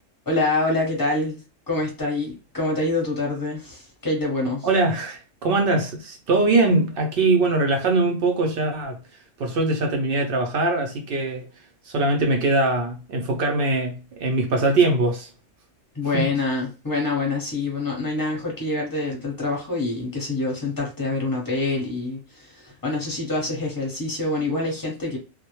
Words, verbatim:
Hola, hola, ¿qué tal? ¿Cómo está ahí? ¿Cómo te ha ido tu tarde? ¿Qué hay de bueno? Hola, ¿cómo andas? ¿Todo bien? Aquí, bueno, relajándome un poco ya, por suerte ya terminé de trabajar, así que solamente me queda enfocarme en mis pasatiempos. Buena, buena, buena, sí. Bueno, no hay nada mejor que llegar de- del trabajo y, qué sé yo, sentarte a ver una peli. O no sé si tú haces ejercicio. Bueno, igual hay gente que